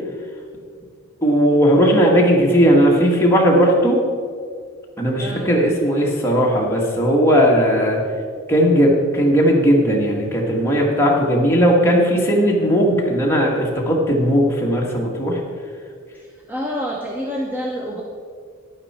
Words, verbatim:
ورحنا اماكن كتير يعني. انا في في بحر روحته، انا مش فاكر اسمه ايه الصراحة، بس هو كان ج- كان جامد جدا يعني. كانت المية بتاعته جميلة، وكان في سنة موج، ان انا افتقدت الموج في مرسى مطروح. اه تقريبا ده